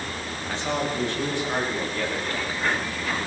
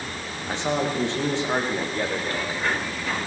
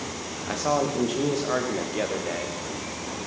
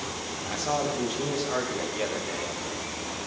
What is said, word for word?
I saw an ingenious argument the other day.